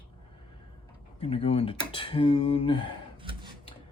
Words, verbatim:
I'm gonna go into tune.